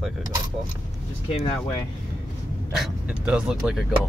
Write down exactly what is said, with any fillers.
Like a golf ball. Just came that way. It does look like a golf